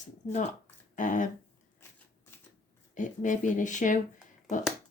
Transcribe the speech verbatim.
not, um, it may be an issue, but